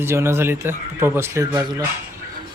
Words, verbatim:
जेवण झाली तर पप्पा बसलेत बाजूला.